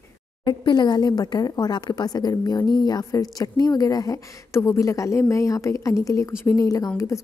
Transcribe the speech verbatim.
Bread पे लगा लें बटर, और आपके पास अगर मेयोनी या फिर चटनी वगैरह है तो वो भी लगा लें। मैं यहाँ पे अनी के लिए कुछ भी नहीं लगाऊंगी, बस